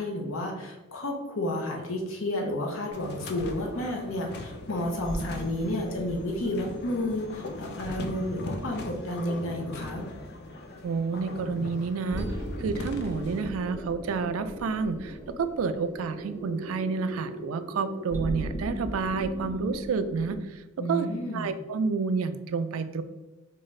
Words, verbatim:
หรือว่าครอบครัวค่ะที่เครียดหรือว่าคาดหวังสูงมากๆเนี่ยหมอสองสายนี้เนี่ยจะมีวิธีรับมือกับอารมณ์หรือว่าความกดดันยังไงคะโอ้ในกรณีนี้นะคือถ้าหมอเนี่ยนะคะเขาจะรับฟังแล้วก็เปิดโอกาสให้คนไข้เนี่ยแหละค่ะหรือว่าครอบครัวเนี่ยได้ระบายความรู้สึกนะแล้วอืก็อธิบายมข้อมูลอย่างตรงไปตรง